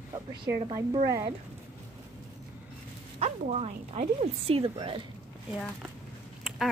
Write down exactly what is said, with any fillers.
over here to buy bread. I'm blind. I didn't see the bread. Yeah.